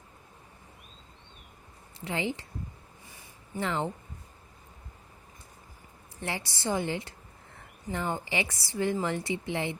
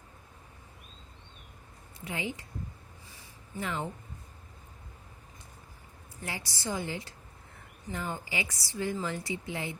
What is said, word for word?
right? Now let's solve it. Now x will multiply